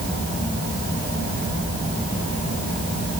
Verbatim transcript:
(no speech)